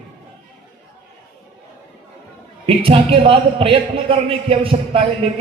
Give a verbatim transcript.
इच्छा के बाद प्रयत्न करने की आवश्यकता है, लेकिन